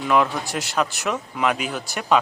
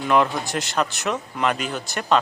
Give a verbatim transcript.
নর হচ্ছে সাতশো, মাদি হচ্ছে পাঁচশো।